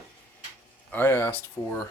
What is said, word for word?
I asked for